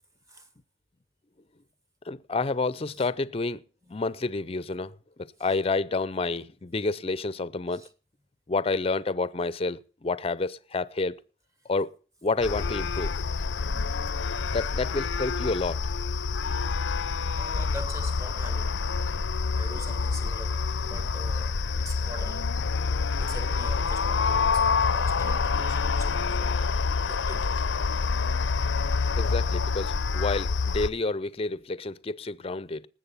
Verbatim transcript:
And I have also started doing monthly reviews, you know, but I write down my biggest lessons of the month, what I learned about myself, what habits have helped, or what I want to improve. That that will help you a lot. Yeah, that's a smart habit. I do something similar, but uh, it's quarterly. It's helped me adjust my goals and expect motivation change from day to day. Exactly, because while daily or weekly reflections keeps you grounded,